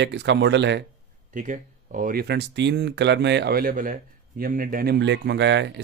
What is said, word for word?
एक इसका मॉडल है, ठीक है। और ये फ्रेंड्स तीन कलर में अवेलेबल है। ये हमने डेनिम ब्लैक मंगाया है।